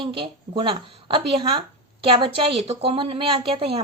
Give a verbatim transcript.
गुणा। अब यहाँ क्या बचा, ये तो कॉमन में आ गया था, यहाँ